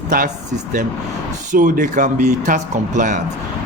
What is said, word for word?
tax system so they can be tax compliant.